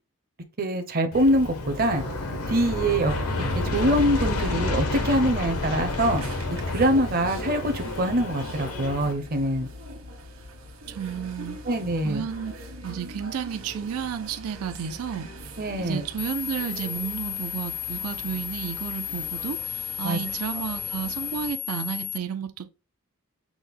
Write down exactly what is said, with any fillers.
이렇게 잘 뽑는 것보다 뒤에 역 이렇게 조연분들이 어떻게 하느냐에 따라서 이 드라마가 살고 죽고 하는 것 같더라고요 요새는. 저 네네. 조연 이제 굉장히 중요한 시대가 돼서 이제 네. 조연들 이제 목록을 보고 '누가 조연이네.' 이거를 보고도 '아 이 맞아요. 드라마가 성공하겠다 안 하겠다.' 이런 것도